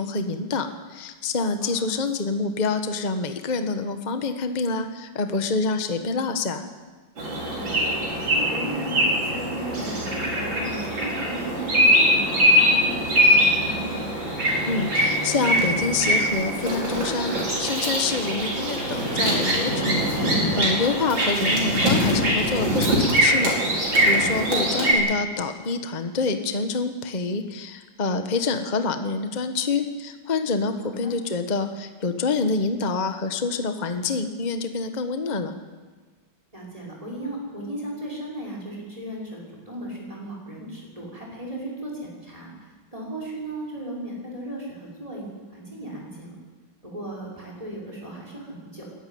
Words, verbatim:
和引导。像技术升级的目标就是让每一个人都能够方便看病啦，而不是让谁被落下。像北京协和、复旦中山、深圳市人民医院等在优质呃优化和人文关怀上都做了不少尝试了。比如说，会有专门的导医团队全程陪呃陪诊和老年人的专区，患者呢普遍就觉得有专人的引导啊和舒适的环境，医院就变得更温暖了。了解了，我印象我印象最深的呀，就是志愿者主动的去帮老人指路，还陪着去做检查。等候区呢，就有免费的热水和座椅，环境也安静了。不过排队有的时候还是很久。